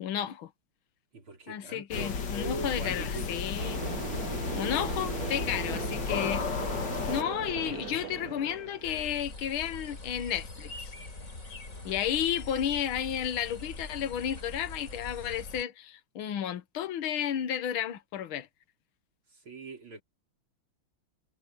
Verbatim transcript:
un ojo. ¿Y por qué Así tanto? que un ojo de caro, sí. Un ojo de caro, así que... No, y yo te recomiendo que, que vean en Netflix. Y ahí poní, ahí en la lupita le ponís dorama y te va a aparecer un montón de, de doramas por ver. Sí, lo